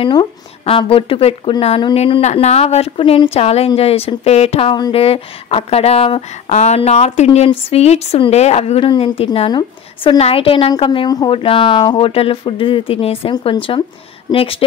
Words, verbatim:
నేను బొట్టు పెట్టుకున్నాను. నేను నా వరకు నేను చాలా ఎంజాయ్ చేశాను. పేఠా ఉండే, అక్కడ నార్త్ ఇండియన్ స్వీట్స్ ఉండే, అవి కూడా నేను తిన్నాను. సో నైట్ అయినాక మేము హో హోటల్లో ఫుడ్ తినేసాం కొంచెం. నెక్స్ట్